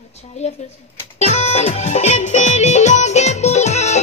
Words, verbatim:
अच्छा, या फिर से